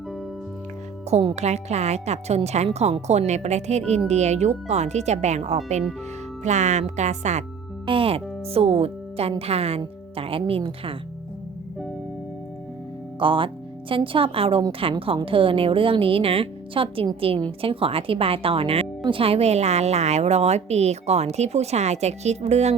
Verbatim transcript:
คงคล้ายๆกับชนชั้นของคนในประเทศอินเดียยุคก่อนที่จะแบ่งออกเป็นพราหมณ์กษัตริย์แพทย์สูตรจันทานจากแอดมินค่ะก๊อตฉันชอบอารมณ์ขันของเธอในเรื่องนี้นะชอบจริงๆฉันขออธิบายต่อนะต้องใช้เวลาหลายร้อยปีก่อนที่ผู้ชายจะคิดเรื่อง